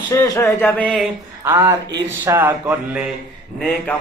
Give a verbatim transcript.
শেষ হয়ে যাবে। আর ঈর্ষা করলে নেক